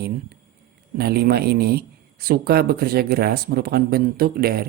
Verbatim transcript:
Nah, lima ini suka bekerja keras merupakan bentuk dari